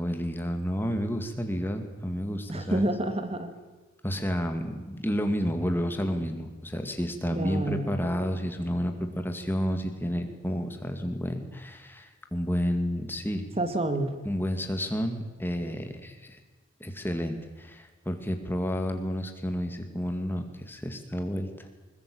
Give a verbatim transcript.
O el hígado, no, a mí me gusta el hígado, a mí me gusta, ¿sabes? O sea, lo mismo, volvemos a lo mismo. O sea, si está bien Claro, preparado, si es una buena preparación, si tiene como, sabes, un buen, un buen, sí, sazón. un buen sazón, eh, excelente. Porque he probado algunos que uno dice como, no, ¿qué es esta vuelta?